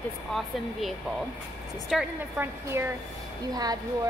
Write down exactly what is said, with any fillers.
this awesome vehicle. So starting in the front here, you have your